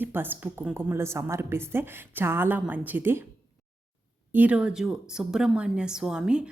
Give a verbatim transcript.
పసుపు కుంకుమలు సమర్పిస్తే చాలా మంచిది. ఈరోజు సుబ్రహ్మణ్య స్వామి